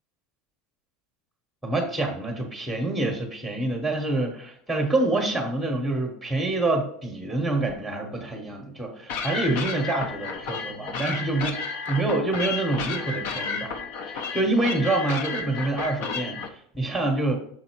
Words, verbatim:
怎么讲呢？就便宜也是便宜的，但是但是跟我想的那种就是便宜到底的那种感觉还是不太一样的，就还是有一定的价值的，我说实话，但是就没就没有就没有那种离谱的便宜吧。就因为你知道吗？就日本这边的二手店，你像就